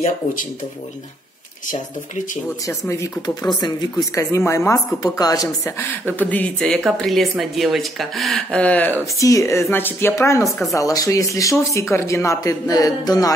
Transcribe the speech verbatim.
Я очень довольна. Сейчас, до включення. От, зараз ми Віку попросимо, Вікуська, знімай маску, покажемося. Ви подивіться, яка прелесна дівчинка. Е, всі, значить, я правильно сказала, що якщо що, всі координати е, до нас.